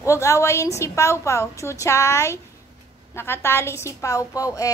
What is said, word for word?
Huwag awayin si Pau Pau. Chuchay. Nakatali si Pau Pau eh.